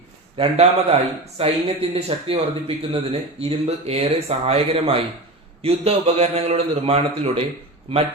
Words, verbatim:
രണ്ടാമതായി, സൈന്യത്തിന്റെ ശക്തി വർദ്ധിപ്പിക്കുന്നതിന് ഇരുമ്പ് ഏറെ സഹായകരമായി. യുദ്ധ ഉപകരണങ്ങളുടെ നിർമ്മാണത്തിലൂടെ മറ്റ്